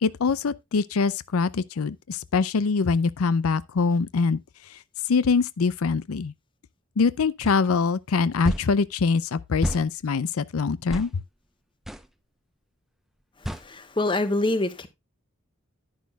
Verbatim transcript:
It also teaches gratitude, especially when you come back home and see things differently. Do you think travel can actually change a person's mindset long term? Well, I believe it